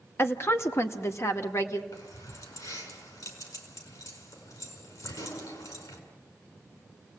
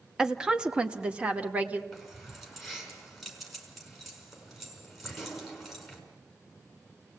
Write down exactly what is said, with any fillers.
As a consequence of this habit of regular...